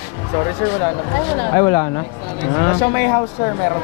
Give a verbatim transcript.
Sorry sir, wala na. Ay, wala na. Ay, wala na. Ah. So may house sir, meron